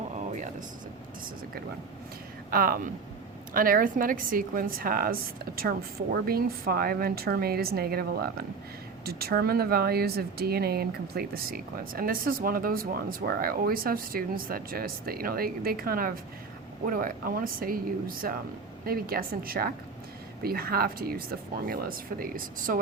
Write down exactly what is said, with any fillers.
Oh yeah, this is a, this is a good one. Um, an arithmetic sequence has term four being five and term eight is negative eleven. Determine the values of D and A and complete the sequence. And this is one of those ones where I always have students that just, they, you know, they, they kind of, what do I, I want to say use um, maybe guess and check, but you have to use the formulas for these. So